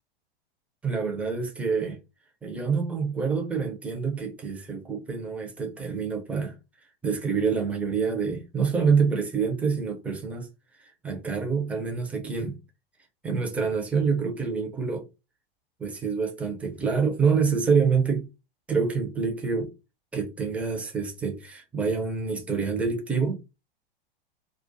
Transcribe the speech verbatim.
La verdad es que eh, yo no concuerdo, pero entiendo que, que se ocupe, ¿no?, este término para describir a la mayoría de, no solamente presidentes, sino personas a cargo, al menos aquí en, en nuestra nación. Yo creo que el vínculo, pues sí es bastante claro. No necesariamente creo que implique que tengas, este, vaya un historial delictivo,